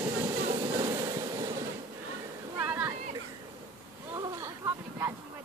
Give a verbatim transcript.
Wow, that, oh, I can't believe we actually went